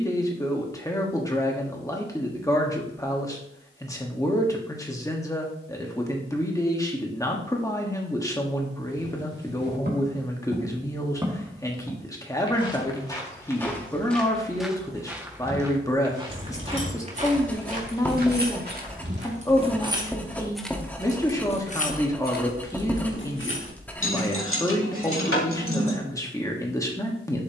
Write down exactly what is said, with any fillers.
Days ago, a terrible dragon alighted in the gardens of the palace and sent word to Princess Zenza that if within three days she did not provide him with someone brave enough to go home with him and cook his meals and keep his cavern tidy, he would burn our fields with his fiery breath. His cat was only like now later, and overmastered fate. Mister Shaw's colonies are repeatedly injured by a hurried alteration of atmosphere in the Smack